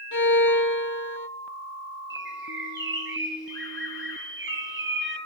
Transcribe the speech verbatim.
(no speech)